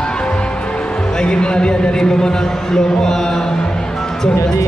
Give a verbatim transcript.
Lagi hadiah dari pemenang lomba. Jadi